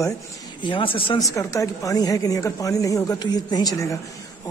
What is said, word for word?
यहाँ से सेंस करता है कि पानी है कि नहीं। अगर पानी नहीं होगा तो ये नहीं चलेगा।